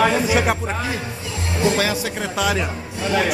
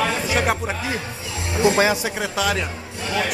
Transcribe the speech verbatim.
Chegar por aqui, acompanhar a secretária